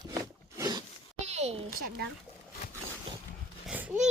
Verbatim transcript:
Hey, shut down.